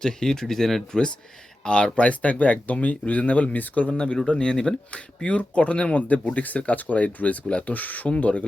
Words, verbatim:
সবচেয়ে হিট ডিজাইনের ড্রেস, আর প্রাইস থাকবে একদমই রিজনেবল, মিস করবেন না, ভিডিওটা নিয়ে নেবেন। পিওর কটনের মধ্যে বুটিক্সের কাজ করা এই ড্রেসগুলো এত সুন্দর,